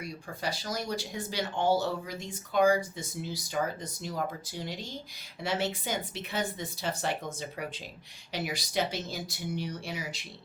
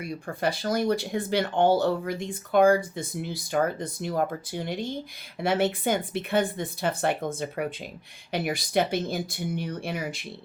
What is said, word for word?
you professionally, which has been all over these cards, this new start, this new opportunity. And that makes sense because this tough cycle is approaching and you're stepping into new energy.